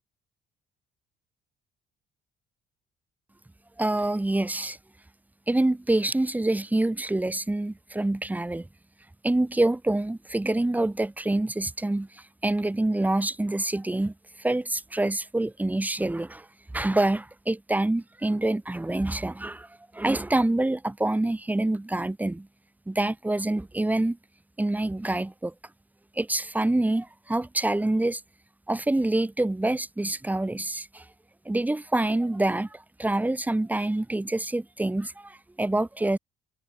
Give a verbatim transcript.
Uh, yes. Even patience is a huge lesson from travel. In Kyoto, figuring out the train system and getting lost in the city felt stressful initially, but it turned into an adventure. I stumbled upon a hidden garden that wasn't even in my guidebook. It's funny how challenges often lead to best discoveries. Did you find that travel sometimes teaches you things about yourself?